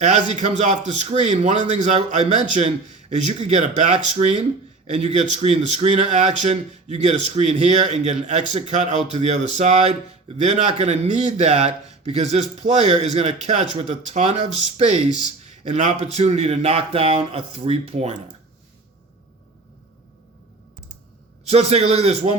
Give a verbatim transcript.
as he comes off the screen, one of the things I, I mentioned is you could get a back screen and you get screen the screener action. You get a screen here and get an exit cut out to the other side. They're not going to need that because this player is going to catch with a ton of space and an opportunity to knock down a three-pointer. So let's take a look at this one